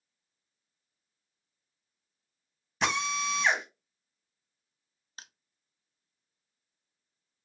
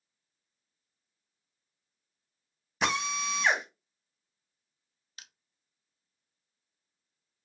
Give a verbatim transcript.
(no speech)